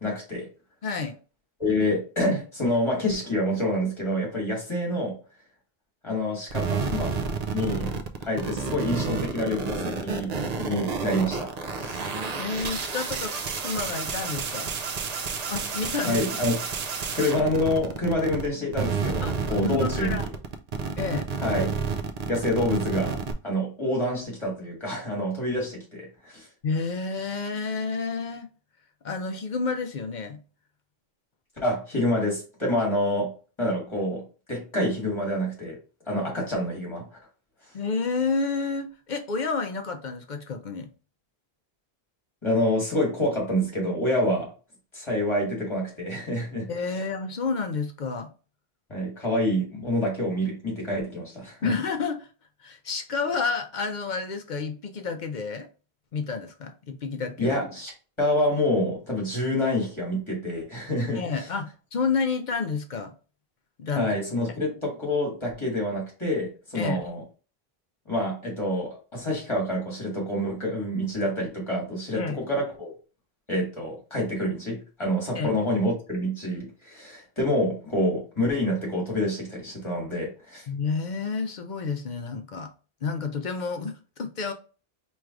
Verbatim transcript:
なくて、はい。で、その、まあ、景色はもちろんなんですけど、やっぱり野生の、あの、鹿と熊に会えて、すごい印象的な旅行先になりました。えー、鹿とか熊がいたんですか？あ、見たんはい、ですか？あの、車の、車で運転していたんですけあ、ど、こう、道中に、ええ。はい、野生動物が、あの、横断してきたというか、あの、飛び出してきて、へえ。あの、ヒグマですよね。あ、ヒグマです。でも、あの、なんだろう、こう、でっかいヒグマではなくて、あの、赤ちゃんのヒグマ。へえ。え、親はいなかったんですか、近くに？あの、すごい怖かったんですけど、親は幸い出てこなくて ええ、あ、そうなんですか。はい、可愛いものだけを見る、見て帰ってきました。鹿は、あの、あれですか、一匹だけで見たんですか？一匹だけ。いや、鹿はもう多分十何匹が見てて ねえ、あ、そんなにいたんですか？団はい、その知体で。床だけではなくて、そええ、の、まあ、えっと、旭川からこう知床を向かう道だったりとか、あと知ええ、床からこう、えっと、帰ってくる道、あの、札幌のええ。方に戻ってくる道でも、こう、群れになってこう飛び出してきたりしてたので、ねえ、すごいですね、なんか。なんかとても、とても